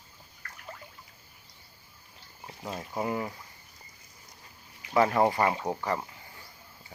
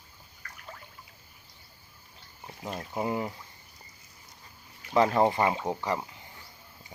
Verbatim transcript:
กบหน่อยของบ้านเฮาฟาร์มกบครับ